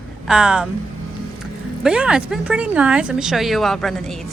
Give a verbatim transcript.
Um, but yeah, it's been pretty nice. Let me show you while Brendan eats.